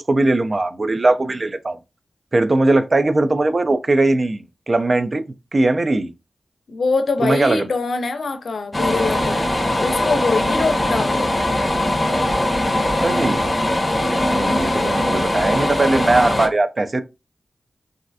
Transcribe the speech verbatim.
को भी ले लूंगा, गोरिल्ला को भी ले लेता हूँ। फिर तो मुझे लगता है कि फिर तो मुझे कोई रोकेगा ही नहीं। क्लब में एंट्री की है मेरी। वो तो तुम्हें क्या भाई लगता है? डॉन है वहां का, गोरिल्ला का। उसको वो ही नहीं रोकता। अच्छा जी। मुझे बताया नहीं था पहले। मैं हर बार यार पैसे